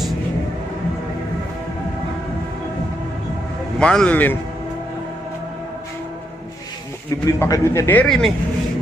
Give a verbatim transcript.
Gimana Lilin? Dibeliin pakai duitnya Derry nih.